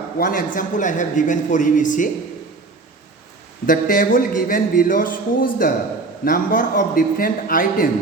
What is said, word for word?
one example I have given for you is see. The table given below shows the number of different items